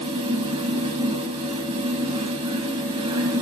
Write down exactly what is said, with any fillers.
(no speech)